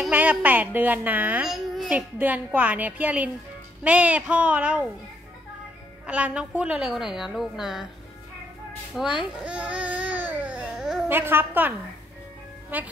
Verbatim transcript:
แม่จะแปดเดือนนะสิบเดือนกว่าเนี่ยพี่อลินแม่พ่อแล้วอลันต้องพูดเร็วๆหน่อยนะลูกนะรู้ไหมแม่ครับก่อน